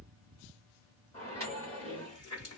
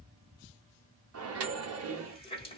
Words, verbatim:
(no speech)